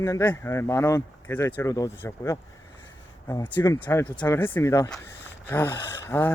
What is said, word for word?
했는데 만원 계좌이체로 넣어주셨고요. 어, 지금 잘 도착을 했습니다. 자, 아